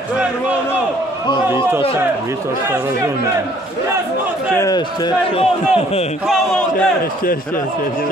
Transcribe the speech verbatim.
No Witosa, Witos to rozumie. Cześć, cześć, cześć. Cześć, cześć, cześć.